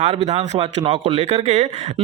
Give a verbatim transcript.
बिहार विधानसभा चुनाव को लेकर के